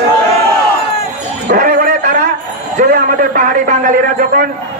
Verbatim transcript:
ঘরে ঘরে তারা যে আমাদের পাহাড়ি বাঙালিরা যখন